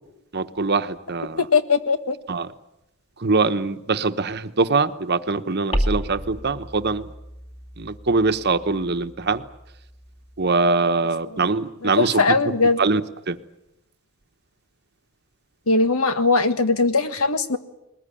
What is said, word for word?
نقعد كل واحد آه كل واحد ندخل دحيح الدفعه يبعت لنا كلنا اسئله ومش عارف ايه وبتاع، ناخدها كوبي بيست على طول للامتحان، ونعمل نعمل تحفة صفحه قوي بجد. نتعلم الستات. يعني هما هو انت بتمتحن خمس